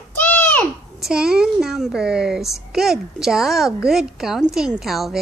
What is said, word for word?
Ten. Ten numbers. Good job. Good counting, Calvin.